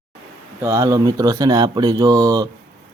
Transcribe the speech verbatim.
તો હાલો મિત્રો છે ને આપણે જો